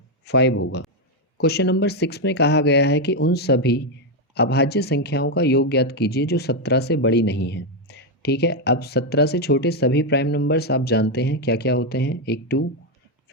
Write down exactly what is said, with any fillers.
Five होगा। Question number six में कहा गया है कि उन सभी अभाज्य संख्याओं का योग ज्ञात कीजिए जो सत्रह से बड़ी नहीं है। ठीक है, अब सत्रह से छोटे सभी प्राइम नंबर्स आप जानते हैं क्या क्या होते हैं, एक टू,